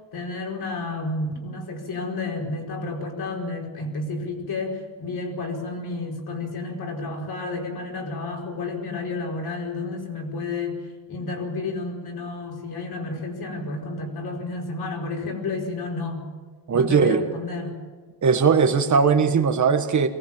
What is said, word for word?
tener una, una sección de, de esta propuesta donde especifique bien cuáles son mis condiciones para trabajar, de qué manera trabajo, cuál es mi horario laboral, dónde se me puede interrumpir y dónde no. Si hay una emergencia me puedes contactar los fines de semana, por ejemplo, y si no, no. No te voy a Oye, responder. eso, eso está buenísimo, ¿sabes qué?